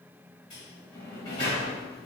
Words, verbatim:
(no speech)